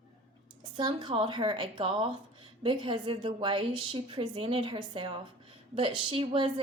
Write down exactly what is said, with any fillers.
Some called her a Goth because of the way she presented herself, but she was